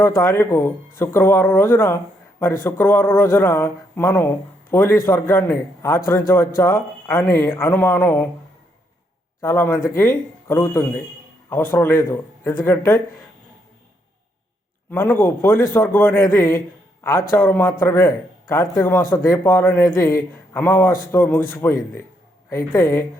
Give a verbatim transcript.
తారీఖు శుక్రవారం రోజున మరి శుక్రవారం రోజున మనం పోలీస్ వర్గాన్ని ఆచరించవచ్చా అని అనుమానం చాలామందికి కలుగుతుంది. అవసరం లేదు. ఎందుకంటే మనకు పోలీస్ వర్గం అనేది ఆచారం మాత్రమే. కార్తీక మాస దీపావళి అనేది అమావాస్యతో ముగిసిపోయింది. అయితే